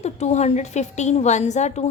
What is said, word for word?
तो two hundred fifteen one ज़ा to